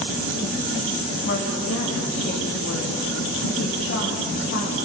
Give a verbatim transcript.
Mark Banner came to the word. Shaw, Cow.